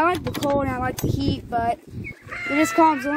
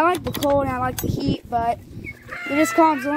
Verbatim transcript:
I like the cold and I like the heat, but it just calms